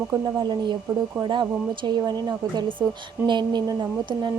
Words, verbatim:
నమ్ముకున్న వాళ్ళని ఎప్పుడూ కూడా వమ్ము చేయవని నాకు తెలుసు. నేను నిన్ను నమ్ముతున్నాను